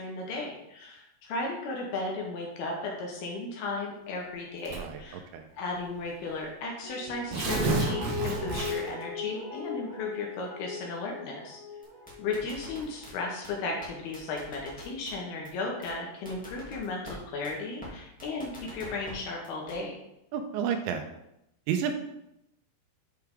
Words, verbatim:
during the day. Try to go to bed and wake up at the same time every day. Right. Okay. Adding regular exercise to your routine can boost your energy and improve your focus and alertness. Reducing stress with activities like meditation or yoga can improve your mental clarity and keep your brain sharp all day. Oh, I like that. These have